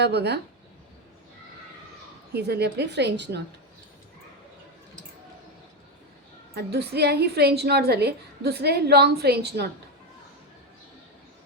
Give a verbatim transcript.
बघा, ही झाली आपली फ्रेंच नॉट. दुसरी आहे ही फ्रेंच नॉट झाली. दुसरे लॉंग फ्रेंच नॉट.